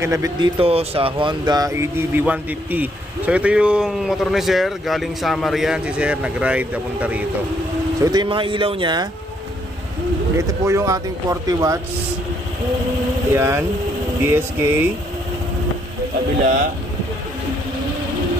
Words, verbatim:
Kinabit dito sa Honda A D B one fifty. So ito yung motor ni sir, galing Samar yan si sir, nag-ride napunta rito. So ito yung mga ilaw niya. Ito po yung ating forty watts. Ayan, D S K. Kabila.